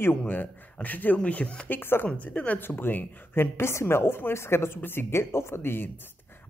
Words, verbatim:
Junge, anstatt dir irgendwelche Fake-Sachen ins Internet zu bringen, für ein bisschen mehr Aufmerksamkeit, dass du ein bisschen Geld noch verdienst.